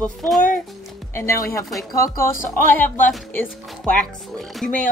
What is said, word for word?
before, and now we have Fuecoco, so all I have left is Quaxly. You may